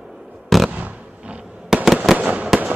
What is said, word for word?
(no speech)